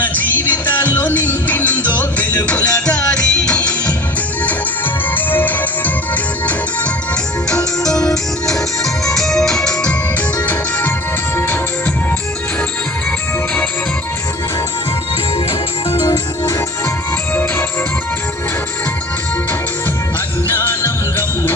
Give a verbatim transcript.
జీవితాల్లో నింపిందో వెలుగుల దారి అజ్ఞానం గమ్ము